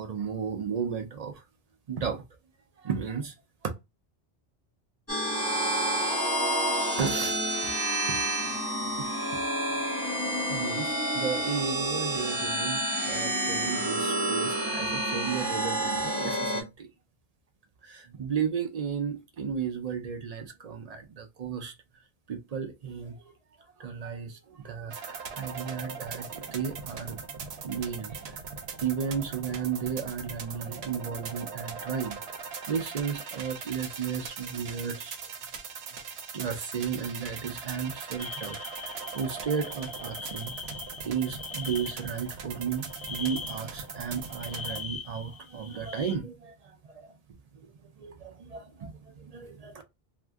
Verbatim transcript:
or mo- moment of doubt. Means means the invisible deadline uh, frame this phase as a failure rather than a necessity. Believing in invisible deadlines come at the cost. People internalize the idea that they are behind, events when they are learning, evolving, and trying. This sense of lateness breeds a shame and that is and self-doubt. Instead of asking, is this right for me? We ask, am I running out of the time?